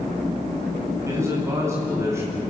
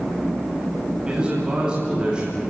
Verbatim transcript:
It is advised that there should be